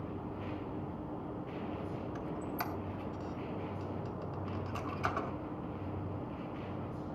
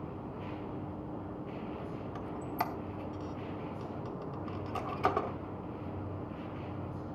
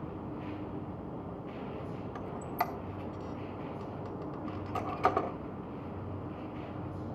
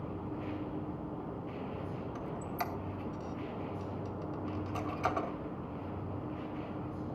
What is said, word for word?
(no speech)